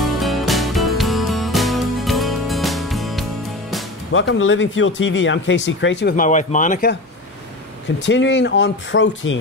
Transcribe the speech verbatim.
Welcome to Living Fuel T V. I'm Casey Crazy with my wife Monica. Continuing on protein.